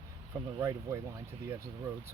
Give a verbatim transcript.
from the right-of-way line to the edge of the road. So